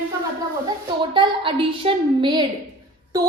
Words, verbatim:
का मतलब होता है टोटल एडिशन मेड,